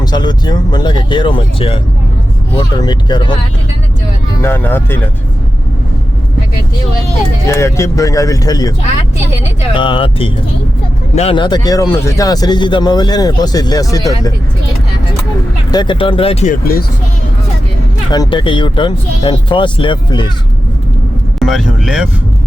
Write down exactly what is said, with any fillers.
ચાલુ થયું મને લાગે કેરોમ જ છે આ વોટર મીટ કેરો ના ના હાથી નથી Yeah, yeah, keep going, I will tell you. હાથી હે ને જવા હા હાથી હે ના ના તો કેરોમ નું છે જ્યાં શ્રીજીતા માં લે ને પછી લે સીધો લે Take a turn right here please and take a U turn and first left please મારી લેફ્ટ